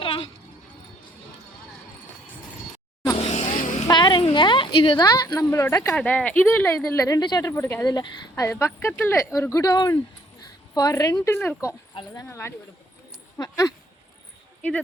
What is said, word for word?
பாருங்க, இதுதான் நம்மளோட கடை. இது இல்லை இது இல்லை ரெண்டு ஷட்டர் போட்டுக்க. அது இல்லை, அது பக்கத்தில் ஒரு குடோன் ஃபார் ரெண்ட்டுன்னு இருக்கும். அதுதான் நான் வாடி விடுப்பேன். இது